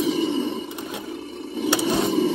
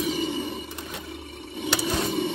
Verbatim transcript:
(no speech)